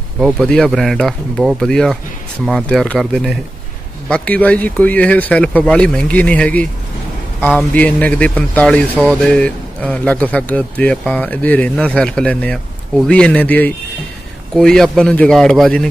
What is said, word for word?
बहुत वधिया ब्रांड आ, बहुत वधिया समान तैयार करते हैं ये। बाकी बाई जी कोई ये सैल्फ वाली महंगी नहीं हैगी, आम भी इन्ने क पंताली सौ के लगभग जे आप ये रेनर सैल्फ लेने वो भी इन्ने दी, कोई आपां नूं जुगाड़बाजी नहीं